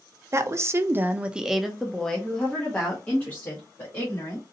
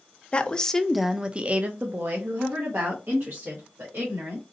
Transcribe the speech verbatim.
That was soon done with the aid of the boy, who hovered about, interested but ignorant.